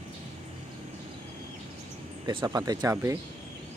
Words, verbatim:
Desa Pantai Cabe,